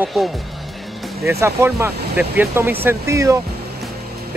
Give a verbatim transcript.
como. De esa forma despierto mis sentidos